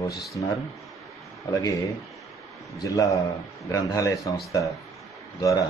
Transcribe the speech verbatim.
పోషిస్తున్నారు. అలాగే జిల్లా గ్రంథాలయ సంస్థ ద్వారా